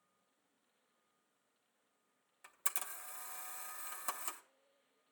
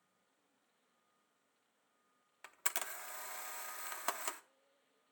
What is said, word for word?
(no speech)